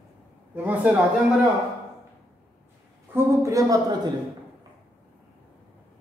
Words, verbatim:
एवं से राजा खूब प्रिय पात्र थिले।